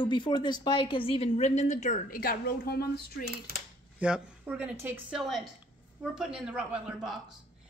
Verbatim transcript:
Before this bike is even ridden in the dirt, it got rode home on the street. Yep. We're going to take Silent. We're putting in the Rottweiler box.